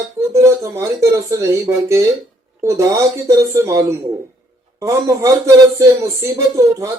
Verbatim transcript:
कुदरत हमारी तरफ से नहीं बल्कि खुदा की तरफ से मालूम हो। हम हर तरफ से मुसीबत उठाते